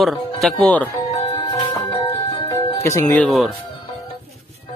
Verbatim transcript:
चकपुर kissing